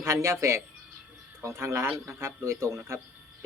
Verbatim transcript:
พันธุ์หญ้าแฝกของทางร้านนะครับโดยตรงนะครับ